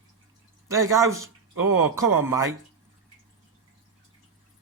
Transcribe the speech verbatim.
There he goes. Oh, come on, mate.